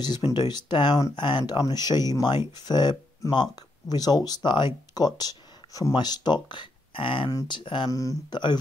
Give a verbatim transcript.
This Windows down, and I'm going to show you my Fairmark results that I got from my stock and um, the overall